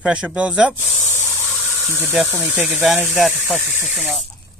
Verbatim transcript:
pressure builds up, you can definitely take advantage of that to flush the system out.